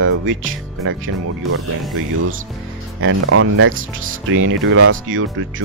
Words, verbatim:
uh, which connection mode you are going to use, and on next screen it will ask you to choose